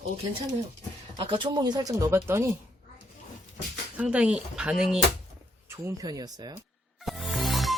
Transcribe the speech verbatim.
어, 괜찮아요. 아까 초몽이 살짝 넣어봤더니 상당히 반응이 좋은 편이었어요.